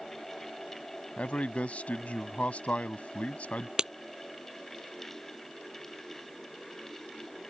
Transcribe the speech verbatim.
Every vestige of hostile fleets had